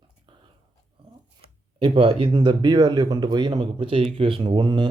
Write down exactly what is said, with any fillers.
இப்போ இந்த B value கொண்டு போய் நமக்கு பிடிச்ச ஈக்குவேஷன் ஒன்று